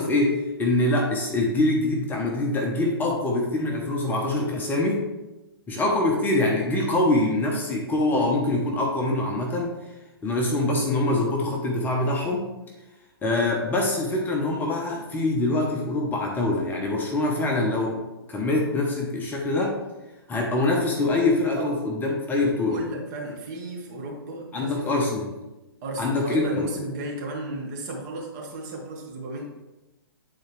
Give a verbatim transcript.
ايه ان لا الجيل الجديد بتاع مدريد ده جيل اقوى بكتير من ألفين وسبعتاشر كاسامي، مش اقوى بكتير يعني جيل قوي نفسي قوه ممكن يكون اقوى منه عامه، ناقصهم بس ان هم يظبطوا خط الدفاع بتاعهم. آه بس الفكره ان هم بقى في دلوقتي في اوروبا عتاوله، يعني برشلونه فعلا لو كملت بنفس الشكل ده هيبقى منافس لاي فرقه تقف قدام في اي بطوله. بقول لك فعلا في في اوروبا عندك ارسنال، ارسنال عندك ايه الموسم الجاي كمان لسه بخلص ارسنال لسه بخلص اسبوعين